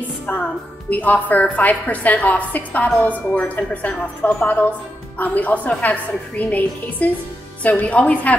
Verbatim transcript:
Um, we offer five percent off six bottles or ten percent off twelve bottles. Um, we also have some pre-made cases. So we always have